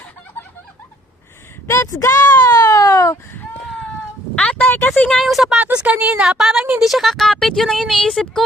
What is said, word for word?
Let's go! Ate, kasi nga yung sapatos kanina, parang hindi siya kakapit. Yun ang iniisip ko.